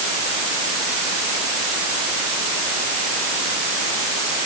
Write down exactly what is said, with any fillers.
(no speech)